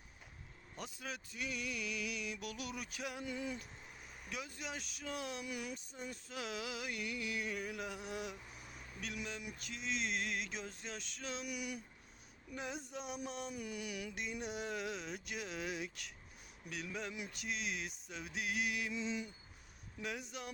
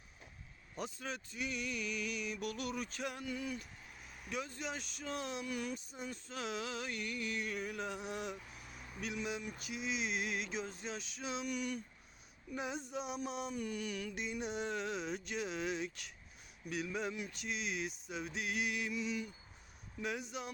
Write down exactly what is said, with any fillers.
Hasreti bulurken gözyaşım sen söyle. Bilmem ki gözyaşım ne zaman dinecek. Bilmem ki sevdiğim ne zaman